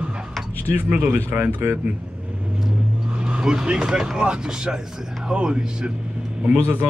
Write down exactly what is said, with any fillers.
stiefmütterlich reintreten. Gut, wie gesagt, ach du Scheiße, holy shit. Man muss jetzt noch